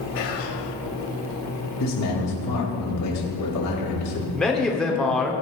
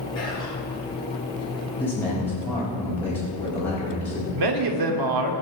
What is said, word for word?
This man was far from the place where the latter innocent. Many of them are.